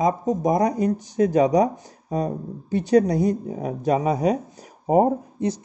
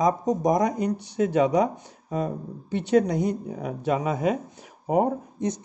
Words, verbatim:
आपको बारह इंच से ज़्यादा पीछे नहीं जाना है और इस